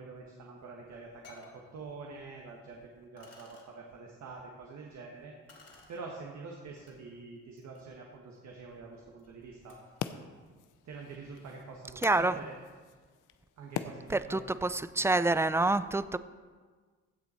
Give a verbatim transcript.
dove ci stanno ancora le chiavi attaccate al portone, la gente che lascia la porta aperta d'estate, cose del genere, però ho sentito spesso di, di situazioni appunto spiacevoli da questo punto di vista. Te non ti risulta che possano Chiaro. succedere? Anche per tutto può succedere, no? Tutto